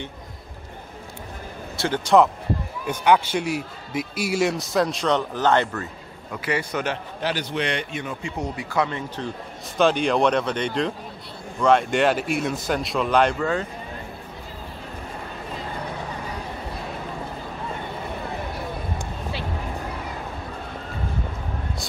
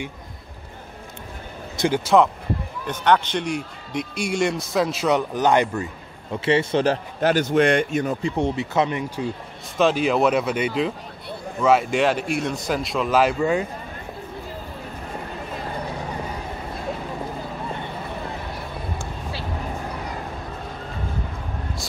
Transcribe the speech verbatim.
to the top is actually the Elim Central Library. Okay, so that, that is where, you know, people will be coming to study or whatever they do. Right there at the Elim Central Library.